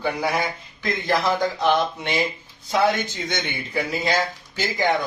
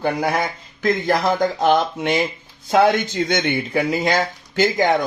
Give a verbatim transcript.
करना है। फिर यहाँ तक आपने सारी चीजें रीड करनी है। फिर क्या